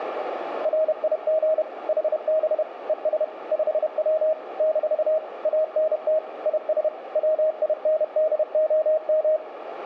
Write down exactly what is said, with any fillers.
(no speech)